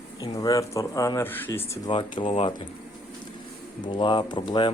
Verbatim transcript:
Інвертор Анер шість і два кіловати. Була проблема.